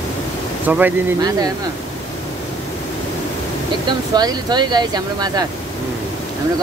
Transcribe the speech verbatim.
चपाइदिने नि माछा हेर्नु एकदम स्वादिलो छ है गाइस हाम्रो माछा